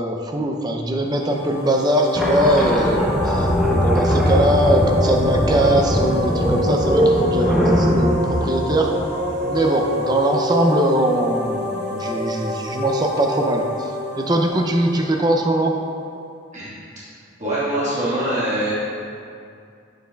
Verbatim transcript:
Faut, enfin, je dirais mettre un peu le bazar, tu vois. Et dans ces cas-là, quand ça de la casse ou des trucs comme ça, c'est vrai qu'il faut que j'aille c'est le propriétaire. Mais bon, dans l'ensemble, on... je, je, je m'en sors pas trop mal. Et toi, du coup, tu, tu fais quoi en ce moment? Ouais, moi en ce moment, euh,